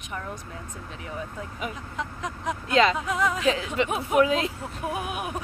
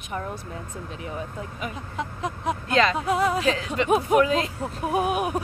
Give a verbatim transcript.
Charles Manson video. It's like, oh, yeah, but before they